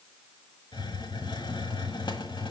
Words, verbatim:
(no speech)